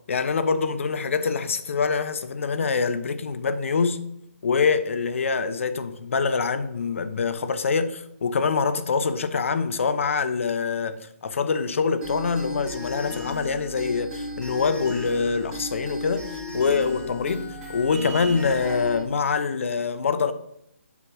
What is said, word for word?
يعني انا برضو من ضمن الحاجات اللي حسيت فعلا ان احنا استفدنا منها هي البريكنج باد نيوز، واللي هي ازاي تبلغ العام بخبر سيء، وكمان مهارات التواصل بشكل عام سواء مع ال- افراد الشغل بتوعنا اللي هم زملائنا في العمل، يعني زي النواب والاخصائيين وكده و- والتمريض، وكمان آه، مع المرضى